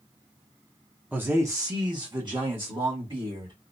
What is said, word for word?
Jose seized the giant's long beard